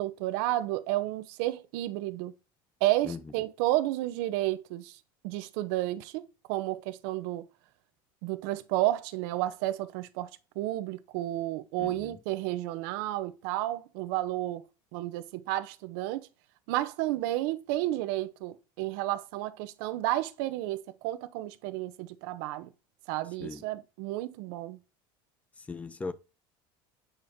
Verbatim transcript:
doutorado é um ser híbrido. É, uhum. Tem todos os direitos de estudante, como questão do, do transporte, né, o acesso ao transporte público ou uhum. interregional e tal, um valor, vamos dizer assim, para estudante, mas também tem direito em relação à questão da experiência, conta como experiência de trabalho, sabe? Sim. Isso é muito bom. Sim, isso é